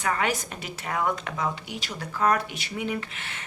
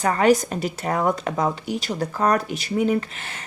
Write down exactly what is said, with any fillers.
precise and detailed about each of the card, each meaning,